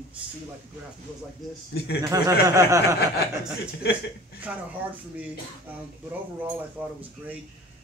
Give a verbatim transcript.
see like a graph that goes like this. it's, it's, it's kind of hard for me, um, but overall I thought it was great.